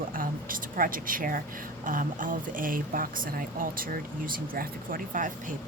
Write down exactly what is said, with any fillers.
Um, just a project share um, of a box that I altered using Graphic forty-five paper.